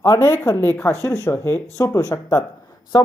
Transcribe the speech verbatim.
अनेक लेखाशीर्ष हे सुटू शकतात।